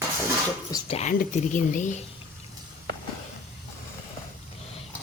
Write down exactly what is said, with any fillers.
కొంచెం స్టాండ్ తిరిగింది.